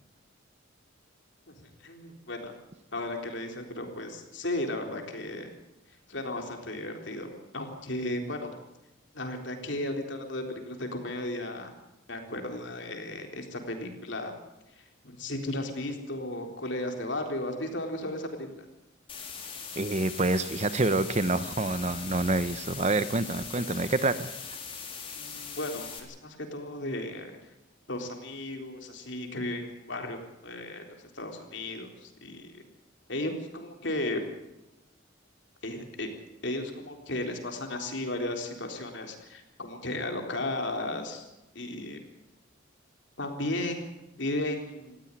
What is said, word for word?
Bueno, ahora que lo dices, pero pues sí, la verdad que suena bastante divertido. Aunque, bueno, la verdad que ahorita hablando de películas de comedia, me acuerdo de esta película. Si tú la has visto, Colegas de Barrio, ¿has visto algo sobre esa película? Eh, pues fíjate, bro, que no, no, no, no he visto. A ver, cuéntame, cuéntame, ¿de qué trata? Bueno, es más que todo de dos amigos así que viven en un barrio de los Estados Unidos y ellos como que eh, eh, ellos como que les pasan así varias situaciones como que alocadas y también viven